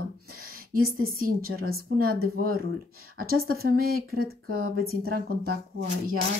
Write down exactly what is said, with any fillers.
este sinceră, spune adevărul. Această femeie, cred că veți intra în contact cu ea